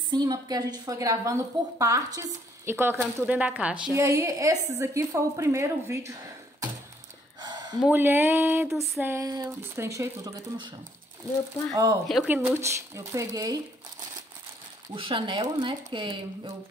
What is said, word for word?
cima, porque a gente foi gravando por partes. E colocando tudo dentro da caixa. E aí, esses aqui foi o primeiro vídeo. Mulher do céu. Estrenchei tudo, joguei tudo no chão. Meu pai, ó, eu que lute. Eu peguei o Chanel, né, porque eu